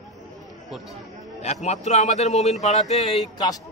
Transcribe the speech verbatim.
করছি। একমাত্র আমাদের মোমিন পাড়াতে এই কাজ